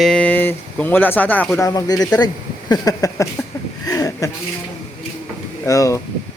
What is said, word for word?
Eh, kung wala sana, ako na magliliterin. Oo.